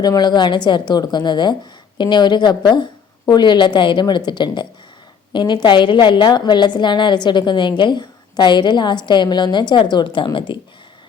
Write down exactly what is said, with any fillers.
കുരുമുളകാണ് ചേർത്ത് കൊടുക്കുന്നത്. പിന്നെ ഒരു കപ്പ് പുളിയുള്ള തൈരും എടുത്തിട്ടുണ്ട്. ഇനി തൈരിലല്ല വെള്ളത്തിലാണ് അരച്ചെടുക്കുന്നതെങ്കിൽ തൈര് ലാസ്റ്റ് ടൈമിലൊന്ന് ചേർത്ത് കൊടുത്താൽ മതി.